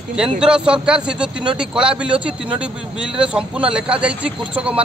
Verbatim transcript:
केंद्र सरकार से जो तीनोटी कला बिल अच्छी तीनोटी बिल रे संपूर्ण लेखा जाइए कृषक